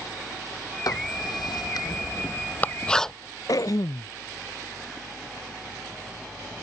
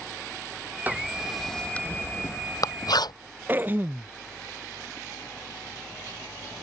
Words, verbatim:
(no speech)